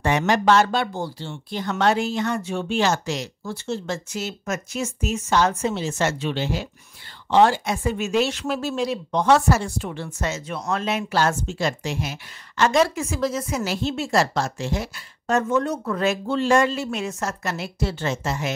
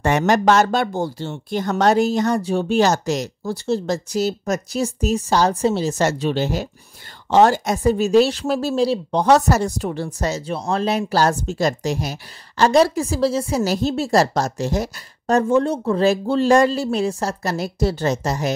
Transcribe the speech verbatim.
है। मैं बार बार बोलती हूँ कि हमारे यहाँ जो भी आते हैं, कुछ कुछ बच्चे पच्चीस तीस साल से मेरे साथ जुड़े हैं, और ऐसे विदेश में भी मेरे बहुत सारे स्टूडेंट्स हैं जो ऑनलाइन क्लास भी करते हैं। अगर किसी वजह से नहीं भी कर पाते हैं, पर वो लोग रेगुलरली मेरे साथ कनेक्टेड रहता है।